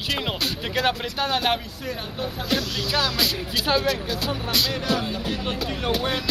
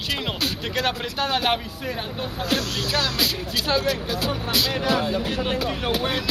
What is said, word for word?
Chino, te queda apretada la visera, entonces explícame si saben que son rameras, entiendo estilo bueno.